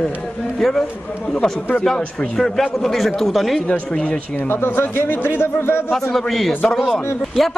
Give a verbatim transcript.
Jeve? Nuk ka shumë. Kërë plaku do të ishte këtu tani? Cila është përgjigja që keni marrë? Ata thonë kemi drita për vetë. Pasë do përgjigje. Do rregullohen.